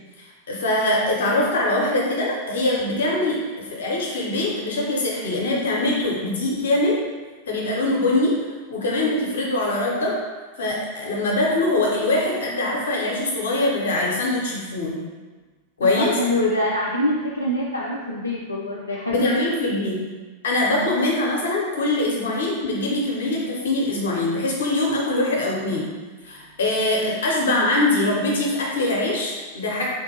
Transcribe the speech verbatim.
فاتعرّفت على واحدة كده هي بتعمل ف عيش في البيت بشكل سحري، لإن هي بتعمل له بدقيق كامل، فبيبقى لونه بُني، وكمان بتفرد له على ردة، فلمّا باكله هو الواحد قد عارفة العيش الصغير بتاع الساندوتش الفول، آه، كويس؟ حلو ده، عاجبني الفكرة إن هي بتعمله في البيت والله، حلو بتعمله جدًا. في البيت، أنا باطلب منها مثلًا كل أسبوعين بتجيب لي كمية تكفّيني لأسبوعين، بحيث كل يوم آكل واحد أو اتنين آآ أشبع عندي رغبتي في أكل العيش، ده ح